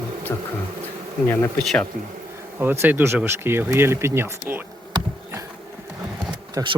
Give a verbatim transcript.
Така от. Ні, не печатано. Але цей дуже важкий, я його єлі підняв. Ой. Так що